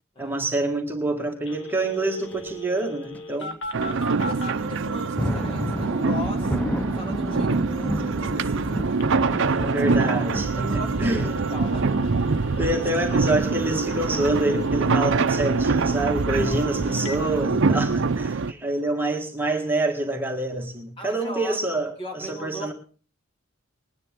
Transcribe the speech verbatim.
É uma série muito boa para aprender, porque é o inglês do cotidiano, né? Então... Verdade. Tem até um episódio que eles ficam zoando ele, porque ele fala muito certinho, sabe? Corrigindo as pessoas e tal. Aí ele é o mais, mais nerd da galera, assim. Cada um tem a sua, a sua personalidade.